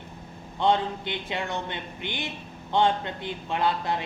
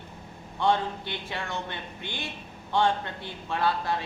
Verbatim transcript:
और उनके चरणों में प्रीत और प्रतीत बढ़ाता रहे।